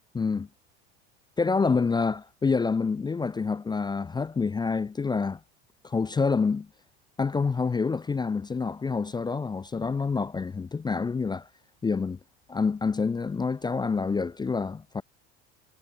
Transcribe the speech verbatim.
Ừ. Cái đó là mình là bây giờ là mình, nếu mà trường hợp là hết mười hai, tức là hồ sơ là mình, anh không không hiểu là khi nào mình sẽ nộp cái hồ sơ đó, và hồ sơ đó nó nộp bằng hình thức nào, giống như là bây giờ mình, anh anh sẽ nói cháu anh là bây giờ tức là phải